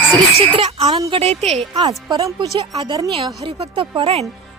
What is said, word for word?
श्री क्षेत्र आनंदगड येथे आज परमपूज्य आदरणीय हरिभक्त परायण